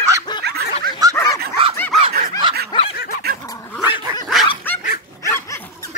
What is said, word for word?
(no speech)